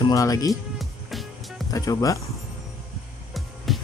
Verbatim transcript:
semula lagi. Kita coba.